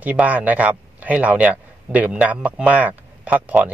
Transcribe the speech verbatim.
ที่บ้านนะครับให้เราเนี่ยดื่มน้ำมากๆพักผ่อน